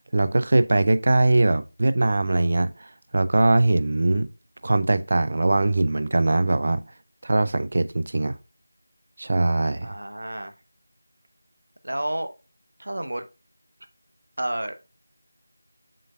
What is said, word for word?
เราก็เคยไปใกล้ๆแบบเวียดนามอะไรเงี้ยเราก็เห็นความแตกต่างระหว่างหินเหมือนกันนะแบบว่าถ้าเราสังเกตจริงๆอ่ะใช่อ่าแล้วถ้าสมมุติเออ